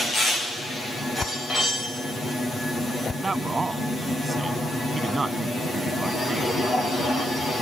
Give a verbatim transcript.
Not wrong, so he did not.